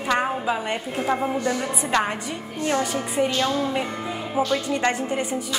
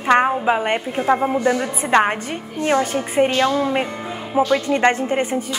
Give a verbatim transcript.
o balé porque eu tava mudando de cidade e eu achei que seria um, uma oportunidade interessante de